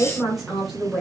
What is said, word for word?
Eight months after the wedding.